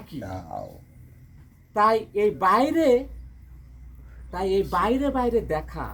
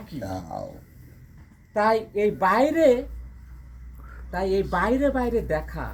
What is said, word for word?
কি তাই এই বাইরে তাই এই বাইরে বাইরে দেখা